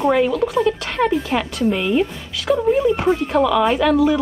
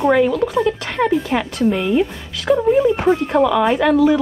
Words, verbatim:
grey, what looks like a tabby cat to me. She's got really pretty colour eyes and little